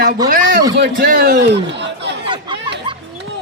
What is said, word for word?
Well for two.